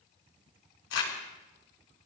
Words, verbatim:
(no speech)